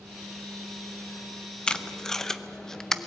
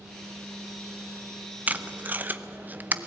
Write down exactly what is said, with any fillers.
(no speech)